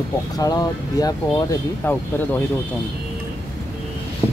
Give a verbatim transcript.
पखाड़ दिया पर भी ता ऊपर दही दौरान